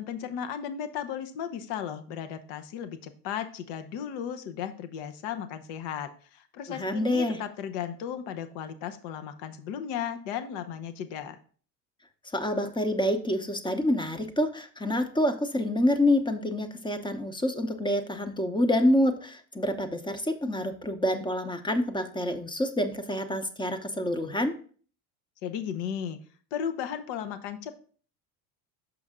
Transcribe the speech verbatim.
Pencernaan dan metabolisme bisa loh beradaptasi lebih cepat jika dulu sudah terbiasa makan sehat. Proses Paham ini deh. tetap tergantung pada kualitas pola makan sebelumnya dan lamanya jeda. Soal bakteri baik di usus tadi menarik tuh, karena tuh aku sering denger nih pentingnya kesehatan usus untuk daya tahan tubuh dan mood. Seberapa besar sih pengaruh perubahan pola makan ke bakteri usus dan kesehatan secara keseluruhan? Jadi gini, perubahan pola makan cepat